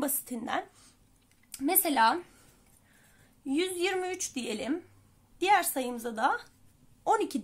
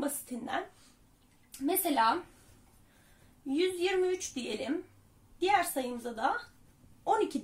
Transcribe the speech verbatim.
basitinden. Mesela yüz yirmi üç diyelim. Diğer sayımıza da on iki